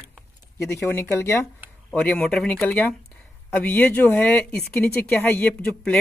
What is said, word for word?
ये देखिए वो निकल गया और ये मोटर भी निकल गया। अब ये जो है इसके नीचे क्या है, ये जो प्लेट